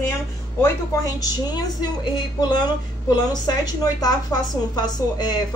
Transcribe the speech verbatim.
oito correntinhas e, e pulando, pulando sete no oitavo, faço um, faço, é,